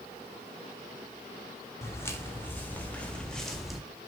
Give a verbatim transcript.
(no speech)